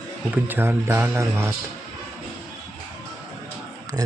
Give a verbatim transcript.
খুবই ঝাল ডাল আর ভাত।